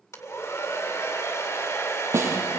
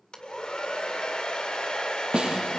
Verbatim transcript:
(no speech)